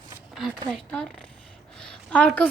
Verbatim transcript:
Arkadaşlar. Arkası